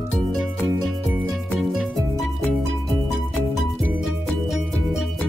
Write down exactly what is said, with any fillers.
(no speech)